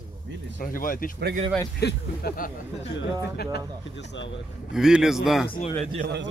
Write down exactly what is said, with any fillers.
Прогревает печку? Прогревает печку. Виллис, да. Условия делают.